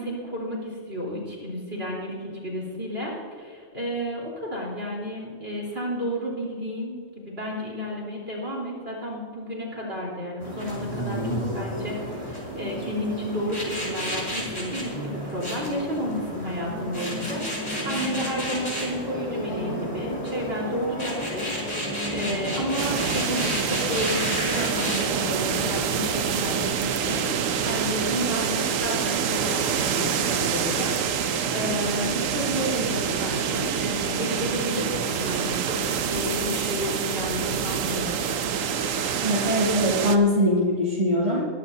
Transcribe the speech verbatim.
seni korumak istiyor o içgüdüsüyle, annelik içgüdüsüyle. Ee, o kadar yani e, sen doğru bildiğin gibi bence ilerlemeye devam et. Zaten bugüne kadar da yani bu zamana kadar çok bence e, kendin için doğru seçimler yaptığın bir problem yaşamamışsın hayatın boyunca. Anne de her zaman seni koyucu meleğin gibi çevrende olacaktır. E, ama Ben de senin gibi düşünüyorum.